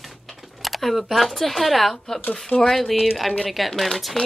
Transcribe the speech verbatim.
I'm about to head out, but before I leave, I'm gonna get my retainer